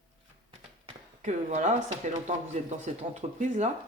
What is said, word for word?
que voilà, ça fait longtemps que vous êtes dans cette entreprise-là.